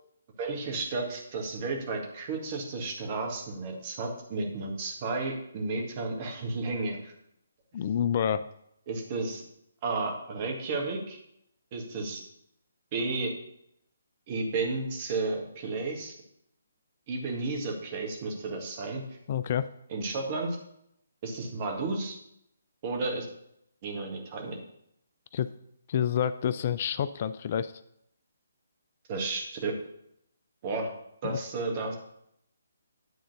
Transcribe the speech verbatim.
Welche Stadt das weltweit kürzeste Straßennetz hat mit nur zwei Metern Länge? Bruh. Ist es A. Reykjavik? Ist es B. Ebenezer Place? Ebenezer Place müsste das sein. Okay. In Schottland? Ist es Vaduz oder ist Reno in Italien? Ich hätte gesagt, das ist in Schottland vielleicht. Das stimmt. Boah, das, äh, da